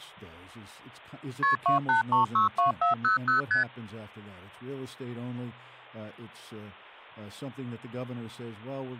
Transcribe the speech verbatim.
does is it's is it the camel's nose in the tent, and, and what happens after that? It's real estate only. Uh, it's uh, uh, something that the governor says, well, we're